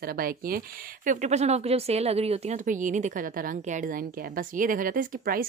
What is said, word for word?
तरह बाय किए हैं। फिफ्टी परसेंट ऑफ की जब सेल लग रही होती है ना तो फिर ये नहीं देखा जाता रंग क्या है, डिज़ाइन क्या है, बस ये देखा जाता है इसकी प्राइस